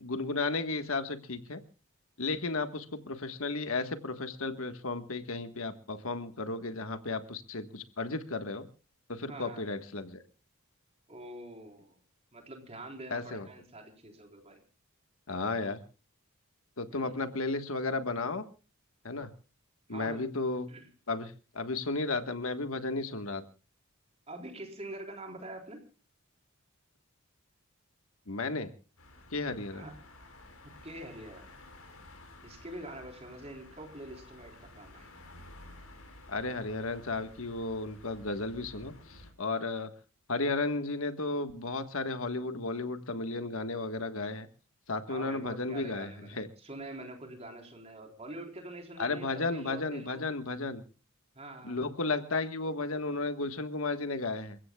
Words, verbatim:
गुनगुनाने के हिसाब से ठीक है, लेकिन आप उसको प्रोफेशनली ऐसे प्रोफेशनल प्लेटफॉर्म पे कहीं पे आप परफॉर्म करोगे जहाँ पे आप उससे कुछ अर्जित कर रहे हो, तो फिर हाँ हाँ। कॉपीराइट्स लग जाए। ओ, मतलब ध्यान देना ऐसे हो। पड़ेगा इन सारी चीजों के भाई। हाँ यार, तो तुम अपना हम्म। प्लेलिस्ट वगैरह बनाओ, है ना। हाँ मैं भी तो भाई। अभी अभी सुन ही रहा था, मैं भी भजन ही सुन रहा था। अभी किस सिंगर का नाम बताया आपने? मैंने के हरिहरन। हाँ, के हरिहर। इसके भी गाने कुछ फेमस है, इनको प्ले लिस्ट में ऐड करना है। अरे हरिहरन साहब की वो उनका गजल भी सुनो। और अ, हरिहरन जी ने तो बहुत सारे हॉलीवुड बॉलीवुड तमिलियन गाने वगैरह गाए हैं, साथ में हाँ उन्होंने भाई, बहुत भजन भी प्यारे गाए गाने हैं। गाए सुने हैं मैंने, कुछ गाने सुने हैं, और हॉलीवुड के तो नहीं सुने, अरे लेकिन भजन तमिल लोग भजन के। भजन भजन। हाँ हाँ हाँ। लोग को लगता है कि वो भजन उन्होंने गुलशन कुमार जी ने गाए हैं।